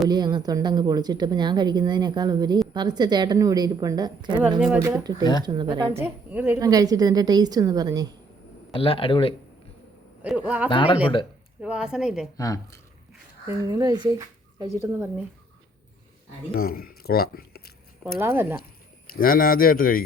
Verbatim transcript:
തൊലി അങ്ങ് തൊണ്ടങ്ങ് പൊളിച്ചിട്ട് ഇപ്പം ഞാൻ കഴിക്കുന്നതിനേക്കാൾ ഉപരി പറിച്ച ചേട്ടനും ഇവിടെ ഇരിപ്പുണ്ട്. ചേട്ടൻ ടേസ്റ്റ് ഒന്ന് പറയട്ടെ. ഞാൻ കഴിച്ചിട്ട് ഇതിൻ്റെ ടേസ്റ്റ് ഒന്ന് പറഞ്ഞേ. അല്ല അടിപൊളി വാസന ഇല്ലേ? നിങ്ങൾ കഴിച്ചേ, കഴിച്ചിട്ടൊന്ന് പറഞ്ഞേ. കൊള്ളാം. കൊള്ളാമല്ല, ഞാൻ ആദ്യമായിട്ട് കഴിക്കും.